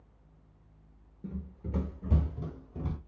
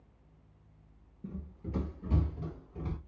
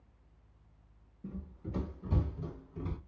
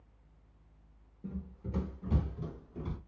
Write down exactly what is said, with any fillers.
(no speech)